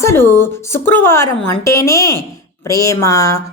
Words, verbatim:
అసలు శుక్రవారం అంటేనే ప్రేమ,